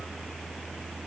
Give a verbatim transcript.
(no speech)